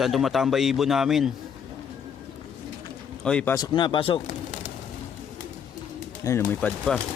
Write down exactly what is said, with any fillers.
Saan tumatambay ibon namin? Oy, pasok na, pasok. Ay, lumipad pa.